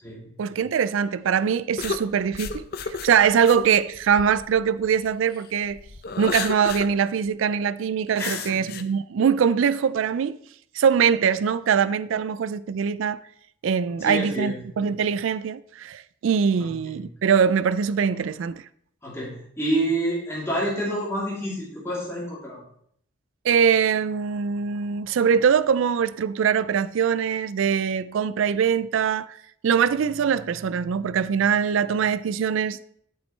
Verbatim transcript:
Pues qué interesante. Para mí eso es súper difícil. O sea, es algo que jamás creo que pudiese hacer porque nunca se me ha dado bien ni la física ni la química. Creo que es muy complejo para mí. Son mentes, ¿no? Cada mente a lo mejor se especializa en... Sí, hay diferentes sí. tipos de inteligencia. Y... Pero me parece súper interesante. Ok. ¿Y en tu área qué es lo más difícil que puedes estar encontrando? Eh, sobre todo cómo estructurar operaciones de compra y venta. Lo más difícil son las personas, ¿no? Porque al final la toma de decisiones